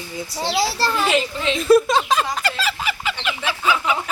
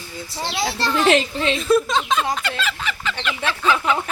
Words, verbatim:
গিয়েছে এখন দেখো